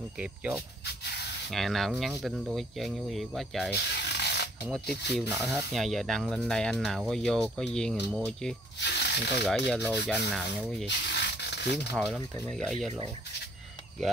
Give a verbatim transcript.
không kịp chốt, ngày nào cũng nhắn tin tôi chơi như vậy quá trời, không có tiếp chiêu nổi hết nha. Giờ đăng lên đây anh nào có vô có duyên thì mua chứ không có gửi Zalo cho anh nào nha quý vị, kiếm hồi lắm tôi mới gửi Zalo.